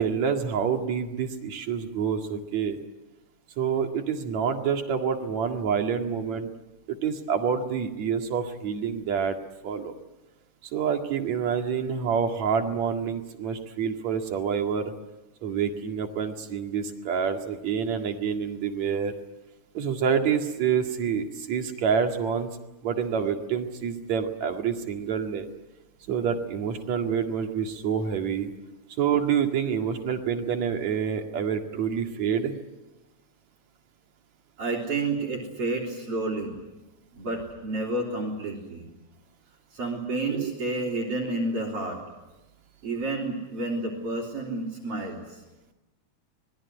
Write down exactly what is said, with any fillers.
realize how deep this issues goes. Okay, so it is not just about one violent moment, it is about the years of healing that follow. So I keep imagining how hard mornings must feel for a survivor, so waking up and seeing these scars again and again in the mirror. The society see, see, sees scars once, but in the victim sees them every single day. So that emotional weight must be so heavy. So do you think emotional pain can uh, ever truly fade? I think it fades slowly, but never completely. Some pains stay hidden in the heart, even when the person smiles.